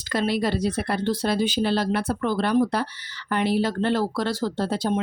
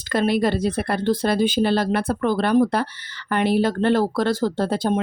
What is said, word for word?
करणंही गरजेचं आहे, कारण दुसऱ्या दिवशीला लग्नाचा प्रोग्राम होता आणि लग्न लवकरच होतं, त्याच्यामुळे